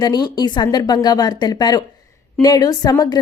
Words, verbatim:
ఈ సందర్భంగా వారు తెలిపారు. నేడు సమగ్ర